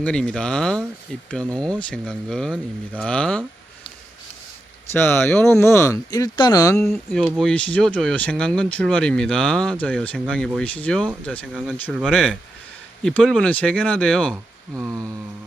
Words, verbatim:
생근입니다. 입변호 생강근입니다. 자, 요 놈은 일단은 요 보이시죠? 저 요 생강근 출발입니다. 자, 요 생강이 보이시죠? 자, 생강근 출발에 이 벌브는 세 개나 돼요. 어,